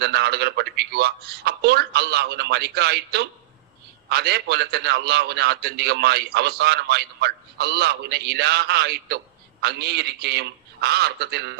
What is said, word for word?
തന്നെ ആളുകളെ പഠിപ്പിക്കുക. അപ്പോൾ അള്ളാഹുവിനെ മലിക്കായിട്ടും അതേപോലെ തന്നെ അള്ളാഹുവിനെ ആത്യന്തികമായി അവസാനമായി നമ്മൾ അള്ളാഹുവിനെ ഇലാഹായിട്ടും അംഗീകരിക്കുകയും ആ അർത്ഥത്തിൽ